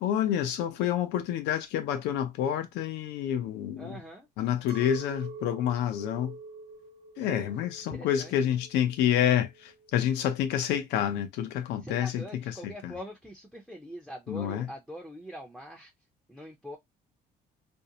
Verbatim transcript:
Olha só, foi uma oportunidade que bateu na porta e o- Aham, a natureza, por alguma razão. É, mas são coisas que a interessante. gente tem que é, a gente só tem que aceitar, né? Tudo que acontece, a gente Exato, tem que de qualquer aceitar, forma eu fiquei super feliz, não adoro, é? adoro ir ao mar, não importa.